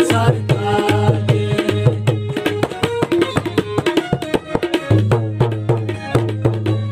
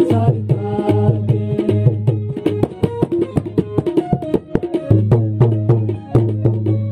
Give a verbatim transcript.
(no speech)